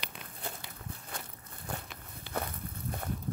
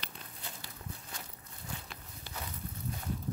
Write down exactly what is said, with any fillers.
(no speech)